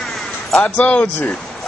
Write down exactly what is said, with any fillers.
I told you.